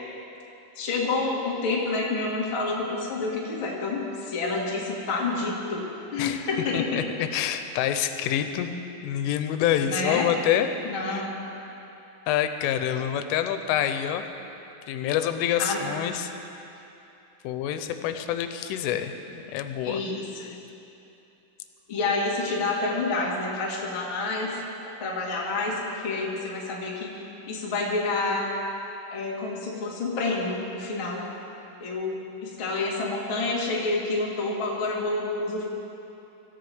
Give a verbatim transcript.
Chegou o tempo, né, que minha mãe falou que eu posso fazer o que quiser, então se ela disse, tá dito, Tá escrito, ninguém muda isso. Ó, vou né? até. Não, Ai, caramba, vou até anotar aí, ó. Primeiras a- obrigações, pois você pode fazer o que quiser. É boa. isso. E aí isso te dá até um gás, né, para estudar mais, trabalhar mais, porque aí você vai saber que isso vai virar é, como se fosse um prêmio no final. Eu escalei essa montanha, cheguei aqui no topo, agora eu vou